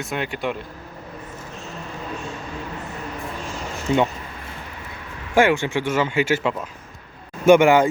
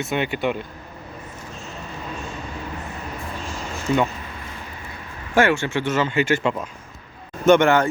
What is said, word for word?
Są jakie tory. No. A ja już nie przedłużam. Hej, cześć, papa. Dobra.